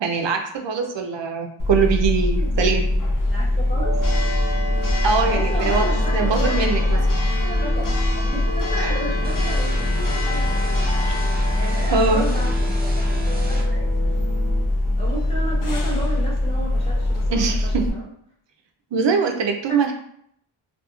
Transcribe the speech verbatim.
يعني العكس خالص والّا كلّه بييجي سليم؟ العكس خالص؟ آه، يعني اللي هو باظت منِّك مثلًا. آه. أو ممكن أنا أكون مثلًا باقول لنفسي إن هو ما فشلش بس هو ما فشلش فاهمة؟ وزي ما قُلت لِك طول ما